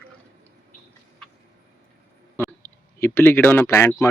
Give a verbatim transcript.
ಹಿಪ್ಪಲಿ ಗಿಡವನ್ನು ಪ್ಲಾಂಟ್ ಮಾಡಿ